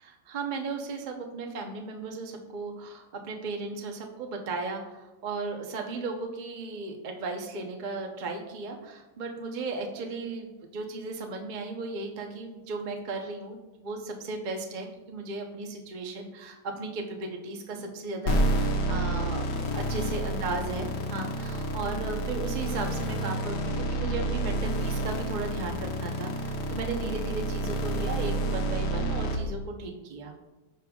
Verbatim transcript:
हाँ, मैंने उसे सब अपने फैमिली मेंबर्स और सबको, अपने पेरेंट्स और सबको बताया और सभी लोगों की एडवाइस लेने का ट्राई किया। बट मुझे एक्चुअली जो चीज़ें समझ में आई वो यही था कि जो मैं कर रही हूँ वो सबसे बेस्ट है, क्योंकि मुझे अपनी सिचुएशन, अपनी कैपेबिलिटीज़ का सबसे ज़्यादा अ, अच्छे से अंदाज़ है। हाँ, और फिर उसी हिसाब से मैं काम करूँगी, क्योंकि मुझे अपनी मेंटल पीस का भी थोड़ा ध्यान रखना था। तो मैंने धीरे-धीरे चीज़ों को लिया एक वन बाय वन और चीज़ों को ठीक किया।